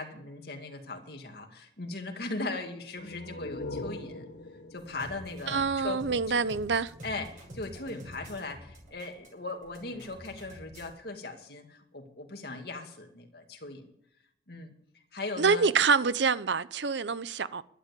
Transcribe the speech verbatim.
门前那个草地上啊，你就能看到时不时就会有蚯蚓，就爬到那个车，哦，明白明白。哎，就有蚯蚓爬出来。呃，我我那个时候开车的时候就要特小心，我我不想压死那个蚯蚓。嗯，还有呢，那你看不见吧？蚯蚓那么小。